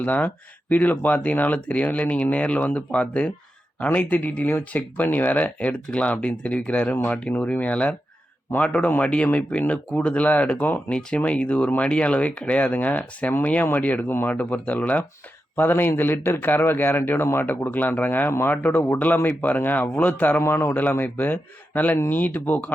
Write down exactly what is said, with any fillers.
தான் வீடியோவில் பார்த்தீங்கனாலும் தெரியும், இல்லை நீங்கள் நேரில் வந்து பார்த்து அனைத்து டீட்டெயிலையும் செக் பண்ணி வேறு எடுத்துக்கலாம் அப்படின்னு தெரிவிக்கிறாரு மாட்டின் உரிமையாளர். மாட்டோட மடி அமைப்பு இன்னும் கூடுதலாக எடுக்கும். நிச்சயமாக இது ஒரு மடி அளவே கிடையாதுங்க, செம்மையாக மடி எடுக்கும். மாட்டை பொறுத்தளவில் பதினைந்து லிட்டர் கறவை கேரண்டியோட மாட்டை கொடுக்கலான்றாங்க. மாட்டோட உடலமைப்பு பாருங்கள், அவ்வளோ தரமான உடலமைப்பு, நல்ல நீட்டு போக்கான